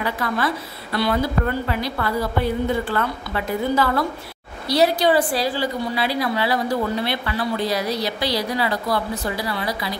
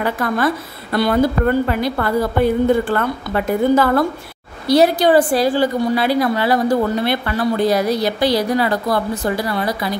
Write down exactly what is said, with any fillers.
நடக்காமல் நம்ம வந்து ப்ரிவென்ட் பண்ணி பாதுகாப்பாக இருந்திருக்கலாம். பட் இருந்தாலும் இயற்கையோட செயல்களுக்கு முன்னாடி நம்மளால் வந்து ஒன்றுமே பண்ண முடியாது. எப்போ எது நடக்கும் அப்படின்னு சொல்லிட்டு நம்மளால் கணிக்க